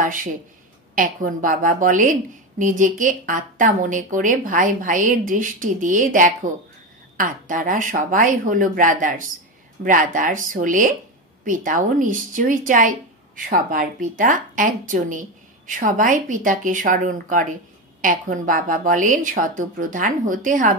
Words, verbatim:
আসে। এখন বাবা বলেন, নিজেকে আত্মা মনে করে ভাই ভাইয়ের দৃষ্টি দিয়ে দেখো, আত্মারা সবাই হলো ব্রাদার্স। ব্রাদার্স হলে পিতাও নিশ্চয়ই চাই, সবার পিতা একজনই, সবাই পিতাকে স্মরণ করে। এখন বাবা বলেন, শতপ্রধান হতে হবে।